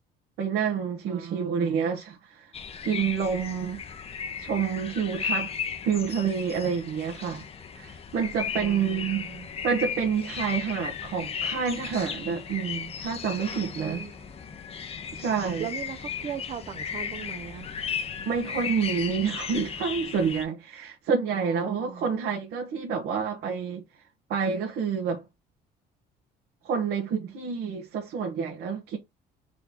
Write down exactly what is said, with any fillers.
ไปนั่งอืชิล ๆ อะไรอย่างเงี้ย ช กินลม ชมทิวทัศน์ วิวทะเล อะไรอย่างเงี้ยค่ะ มันจะเปอ็ืน ม มันจะเป็นชายหาดของค่ายทหารน่ะ อืม ถ้าจำไม่ผิดนะ อืม ใชแล้ว่ มีนักท่องเที่ยวชาวต่างชาติบ้างไหมอะ? ไม่ค่อยมี มีแต่คนไทยส่วนใหญ่ ส่วนใหญ่แล้อืวคม นไทยก็ที่แบบว่าไป ไปก็คือแบบ คนในพื้นที่เสียส่วนใหญ่แล้ว คิด